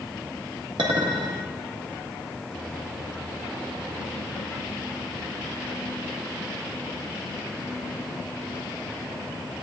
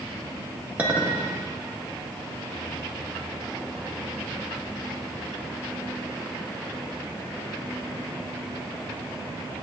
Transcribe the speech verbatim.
(no speech)